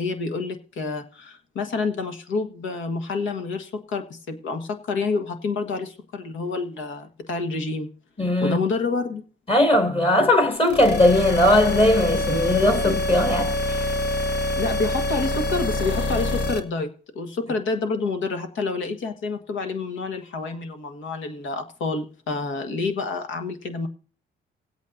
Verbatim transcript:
هي بيقول لِك مثلًا ده مشروب مُحلّى من غير سُكّر، بس بيبقى مسكّر يعني بيبقوا حاطين برضه عليه السُكّر اللي هو ال بتاع الريجيم وده إمم. مُضر برضه. أيوه ب أصلًا باحسّهم كدابين، اللي هو إزاي ماشي من غير سُكّر يعني. لأ بيحطّوا عليه سُكّر، بس بيحطّوا عليه سُكّر الدايت، والسُكّر الدايت ده برضه مُضر، حتى لو لقيتِ هتلاقي مكتوب عليه ممنوع للحوامل وممنوع للأطفال، فليه بقى أعمل كده م